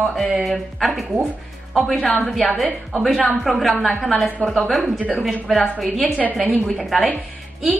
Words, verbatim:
artykułów, obejrzałam wywiady, obejrzałam program na kanale sportowym, gdzie również opowiadała o swojej diecie, treningu i tak dalej. I